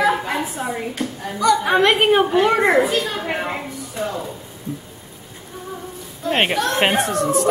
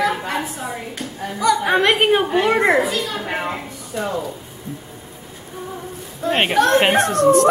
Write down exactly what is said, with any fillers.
I'm sorry. I'm Look, sorry. I'm making a border. So. Yeah, you got fences and stuff.